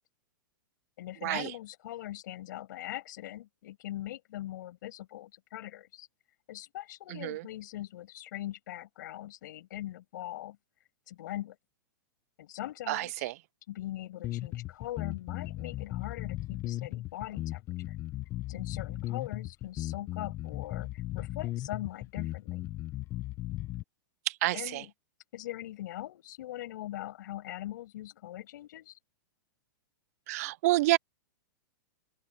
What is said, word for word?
And if an right. animal's color stands out by accident, it can make them more visible to predators, especially mm-hmm. in places with strange backgrounds they didn't evolve to blend with. And sometimes, I see. being able to change color might make it harder to keep a steady body temperature, since certain colors can soak up or reflect sunlight differently. I and see. Is there anything else you want to know about how animals use color changes? Well, yeah.